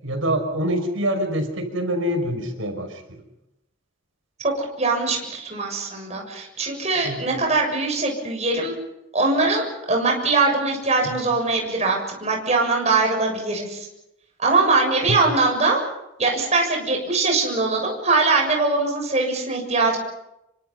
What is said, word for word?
ya da onu hiçbir yerde desteklememeye dönüşmeye başlıyor. Çok yanlış bir tutum aslında. Çünkü ne kadar büyürsek büyüyelim, onların maddi yardıma ihtiyacımız olmayabilir artık. Maddi anlamda ayrılabiliriz. Ama manevi anlamda ya istersek yetmiş yaşında olalım, hala anne babamızın sevgisine ihtiyacımız